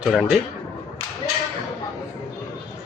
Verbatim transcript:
చూడండి.